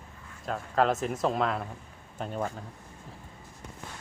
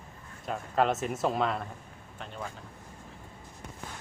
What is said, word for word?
จากกาฬสินธุ์ส่งมานะครับต่างจังหวัดนะครับ